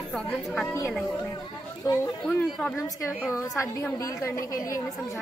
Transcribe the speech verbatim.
problems आती है life में, तो उन प्रॉब्लम्स के साथ भी हम डील करने के लिए इन्हें समझा